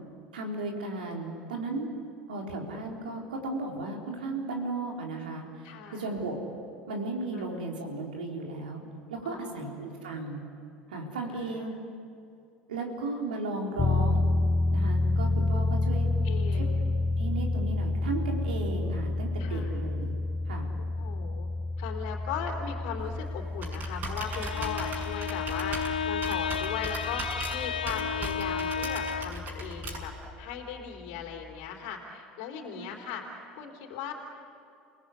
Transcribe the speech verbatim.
ทำโดยการ ตอนนั้น เอ่อ แถวบ้านก็ ก็ต้องบอกว่าค่อนข้างบ้านนอกอะนะคะ ค่คือชะ นบท มันไม่มีโรงเรียนสอนดนตรีอยู่แล้ว เราก็อาศัยการฟัง ค่ะ ฟังเอง แล้วก็มาลองร้องนะคะ ก็คุณพ่อก็ช่วย เอช่วยง นี่ ๆ ตรงนี้หน่อย ทำกันเองค่ะ ตั้งแต่คเด่็กะ เลยค่ะ โอ้โฮ ฟังแล้วก็มีความรู้สึกอบอุ่นนะคะ เพราะว่าคุณพ่ออะช่วยแบบว่ามาสอนด้วย แล้วก็มีความพยายามที่แบบทำเองแบบให้ได้ดี อะไรอย่างเงี้ยค่ะ แล้วอย่างเงี้ยค่ะ คุณคิดว่า